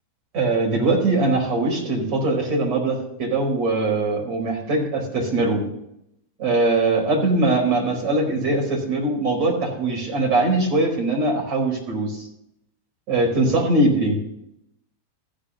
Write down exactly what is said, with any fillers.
آه، دلوقتي أنا حوشت الفترة الأخيرة مبلغ كده و- ومحتاج أستثمره. آه، قبل ما ما ما أسألك إزاي أستثمره، موضوع التحويش أنا بعاني شوية في إن أنا أحوش فلوس. آه، تنصحني بإيه؟